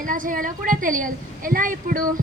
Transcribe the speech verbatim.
ఎలా చేయాలో కూడా తెలియదు. ఎలా ఇప్పుడు